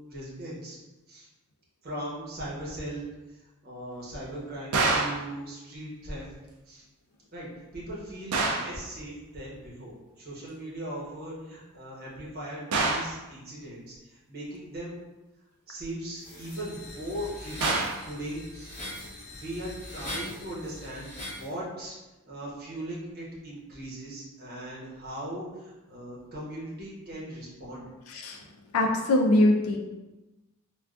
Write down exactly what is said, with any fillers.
residents from cyber cell, uh, cyber crime to street theft. Right, people feel less safe than before. Social media often uh, amplified these incidents, making them seems even more human today. We are trying to understand what's uh, fueling it increases and how uh, community can respond. Absolutely.